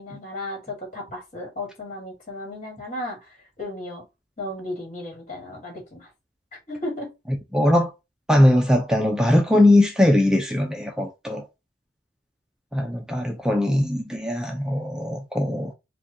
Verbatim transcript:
ながら、ちょっとタパスおつまみつまみながら海をのんびり見るみたいなのができます。はい、ヨーロッパの良さってあのバルコニースタイルいいですよね、本当。あのバルコニーであのこ